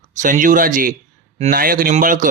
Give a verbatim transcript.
Sanjeevraje, Nayak Nimbalkar,